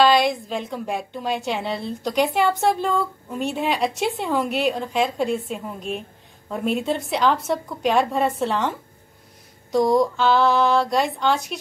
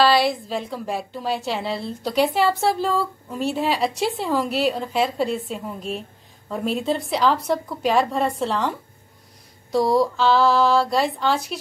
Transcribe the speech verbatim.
Guys welcome back to my channel. तो कैसे आप सब लोग, उम्मीद है अच्छे से होंगे और खैर खैरियत से होंगे और मेरी तरफ से आप सबको प्यार भरा सलाम। तो आ, गाइस आज की